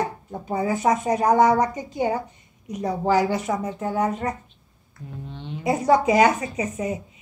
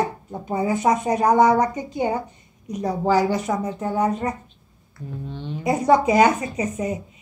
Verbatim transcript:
lo puedes hacer al agua que quieras y lo vuelves a meter al refri. Mm. Es lo que hace que se